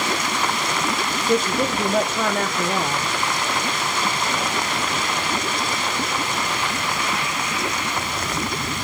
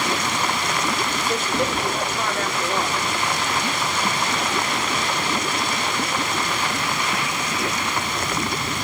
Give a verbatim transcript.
Just looking at time after all.